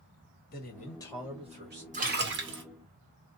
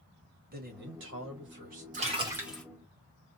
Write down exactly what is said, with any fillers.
than an intolerant thirst.